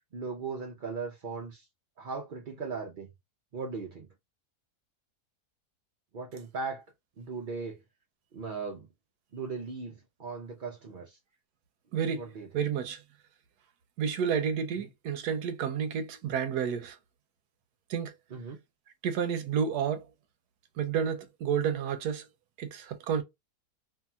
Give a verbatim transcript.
Logos and color fonts, how critical are they? What do you think? What impact do they uh, do they leave on the customers? Very, What do you think? very much. Visual identity instantly communicates brand values. Think Mm-hmm. Tiffany's blue or McDonald's golden arches. It's subcon-